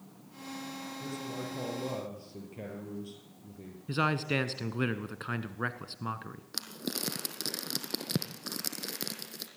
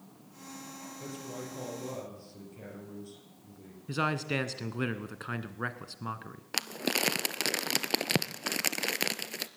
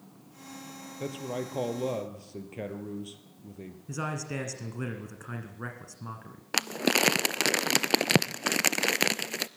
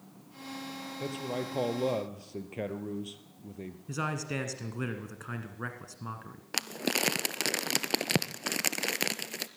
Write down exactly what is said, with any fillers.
That's what I call love, said Caderousse with a... His eyes danced and glittered with a kind of reckless mockery.